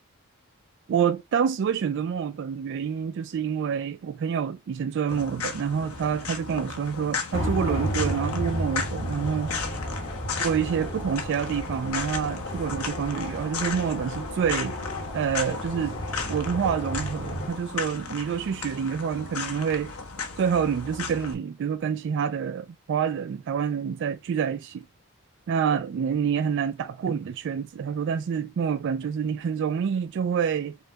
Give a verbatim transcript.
我当时会选择墨尔本的原因，就是因为我朋友以前住在墨尔本，然后他他就跟我说，他说他住过伦敦，然后住过墨尔本，然后过一些不同其他地方，然后他去过很多地方旅游，然后就说墨尔本是最呃就是文化融合。他就说你如果去雪梨的话，你可能会最后你就是跟你比如说跟其他的华人、台湾人在聚在一起。那你你也很难打破你的圈子。他说，但是墨尔本就是你很容易就会